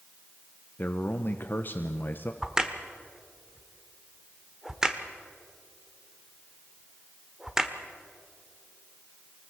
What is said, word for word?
They were only cursing in my stuff.